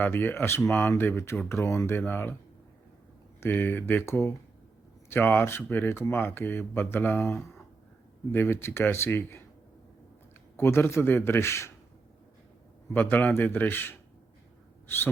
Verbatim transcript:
ਦੀਏ ਅਸਮਾਨ ਦੇ ਵਿੱਚੋਂ ਡਰੋਨ ਦੇ ਨਾਲ। ਤੇ ਦੇਖੋ ਚਾਰ ਸਪੇਰੇ ਘੁਮਾ ਕੇ ਬੱਦਲਾਂ ਦੇ ਵਿੱਚ ਕੈਸੀ ਕੁਦਰਤ ਦੇ ਦ੍ਰਿਸ਼, ਬੱਦਲਾਂ ਦੇ ਦ੍ਰਿਸ਼